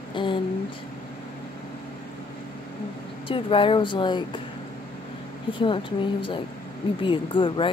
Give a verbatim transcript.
and dude Ryder was like, he came up to me, he was like, you being good, right?